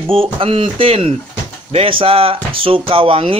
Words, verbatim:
Bu Entin, Desa Sukawangi.